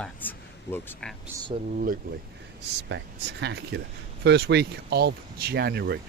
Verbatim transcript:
That looks absolutely spectacular. First week of January.